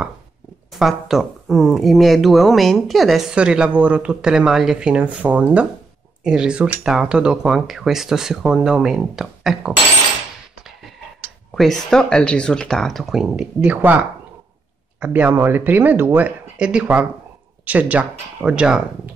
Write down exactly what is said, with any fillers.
fatto mm, i miei due aumenti. Adesso rilavoro tutte le maglie fino in fondo, il risultato dopo anche questo secondo aumento. Ecco, questo è il risultato. Quindi di qua abbiamo le prime due e di qua c'è già ho già